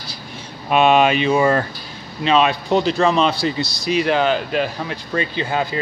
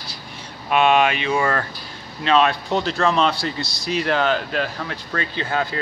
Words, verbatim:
uh, your, now I've pulled the drum off so you can see the, the how much brake you have here.